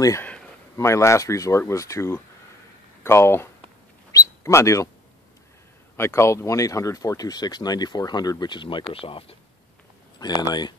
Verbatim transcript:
My last resort was to call, come on Diesel, I called one eight hundred, four two six, nine four hundred, which is Microsoft, and I